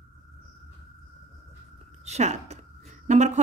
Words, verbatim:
সাত নম্বর খ